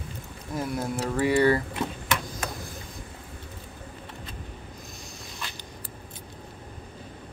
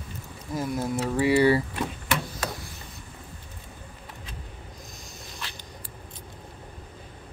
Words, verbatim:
And then the rear.